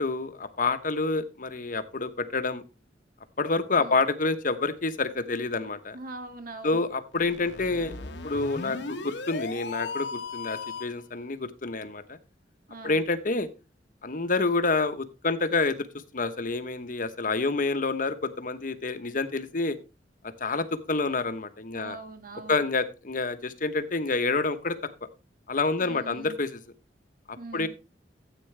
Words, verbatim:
మీరన్నట్టు ఆ పాటలు మరి అప్పుడు పెట్టడం, అప్పటి వరకు ఆ పాట గురించి ఎవ్వరికీ సరిగ్గా తెలీదనమాట. సో, అవునవును. అప్పుడేంటంటే ఇప్పుడు నాకు గుర్తుంది. నేను నాకు కూడా గుర్తుంది. ఆ సిట్యుయేషన్స్ అన్నీ గుర్తున్నాయన్నమాట. ఆ! అప్పుడేంటంటే అందరూ గూడా ఉత్కంఠగా ఎదురు చూస్తున్నారు. అసలు ఏమైంది? అసలు అయోమయంలో ఉన్నారు. కొంతమంది తె నిజం తెలిసి ఆహ్, చాలా దుఃఖంలో ఉన్నారన్నమాట. ఇంగా ఒక అవునవును. ఇంగ ఇంగ జస్ట్ ఏంటంటే ఇంగ ఏడవడం ఒక్కటే తక్కువ. అలా ఉందన్నమాట హ్మ్. అందరి ఫేసెస్. అప్పుడే హ్మ్.